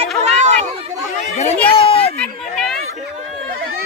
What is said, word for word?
Ganun yan!